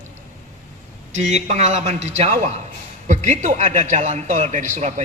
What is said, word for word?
di pengalaman di Jawa, begitu ada jalan tol dari Surabaya